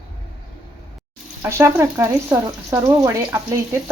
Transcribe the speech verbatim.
अशा प्रकारे सर्व सर्व वडे आपल्या इथे